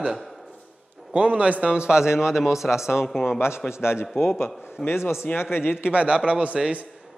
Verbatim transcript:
Como nós estamos fazendo uma demonstração com uma baixa quantidade de polpa, mesmo assim eu acredito que vai dar para vocês